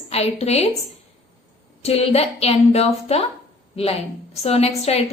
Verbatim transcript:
iterates till the end of the line. So next iteration